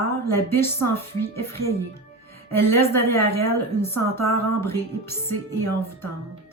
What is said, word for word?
La biche s'enfuit, effrayée. Elle laisse derrière elle une senteur ambrée, épicée et envoûtante.